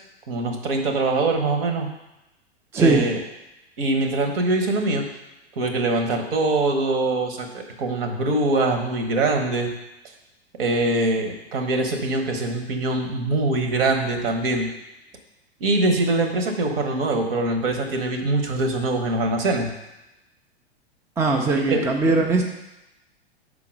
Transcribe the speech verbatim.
como unos treinta trabajadores más o menos. Sí, Eh, y mientras tanto yo hice lo mío, tuve que levantar todo, saca- con unas grúas muy grandes, eh, cambiar ese piñón, que ese es un piñón muy grande también, y decirle a la empresa que buscar uno nuevo, pero la empresa tiene vi- muchos de esos nuevos en los almacenes. ah, o sea, en el cambio Eh, eran estos.